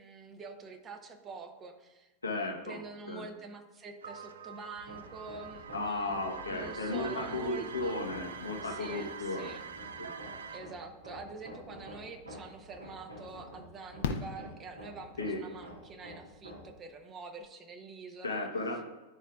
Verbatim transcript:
mh, di autorità c'è poco. Certo, Prendono certo. molte mazzette sotto banco, Ah, ok, non c'è molta sono molto... corruzione, molta Sì, corruzione. sì. Esatto, ad esempio quando a noi ci hanno fermato a Zanzibar e a- noi avevamo preso una Sì, macchina in affitto per muoverci nell'isola. certo, era,